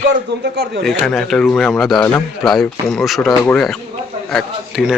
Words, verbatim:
এখানে একটা রুমে আমরা দাঁড়ালাম, প্রায় পনেরোশো টাকা করে এক দিনের